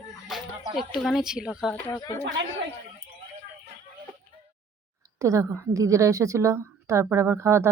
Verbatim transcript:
একটুখানি ছিল, খাওয়া দাওয়া করে। তো দেখো দিদিরা এসেছিলো, তারপর আবার খাওয়া দাওয়া